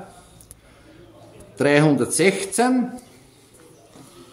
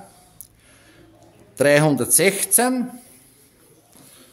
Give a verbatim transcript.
dreihundertsechzehn